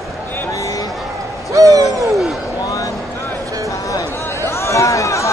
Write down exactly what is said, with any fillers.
Three, two, one, time. Time.